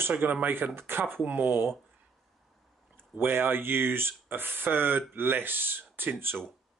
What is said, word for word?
also going to make a couple more where I use a third less tinsel.